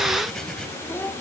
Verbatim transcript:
(no speech)